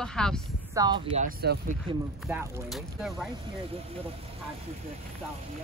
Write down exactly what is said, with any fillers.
We'll have salvia, so if we can move that way. So right here, this little patch is the salvia.